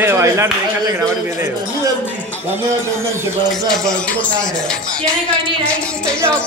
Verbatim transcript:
bailar, dedícate a grabar videos. La nueva tendencia para atrás, para el otro cae. Tiene que venir ahí, estoy loco.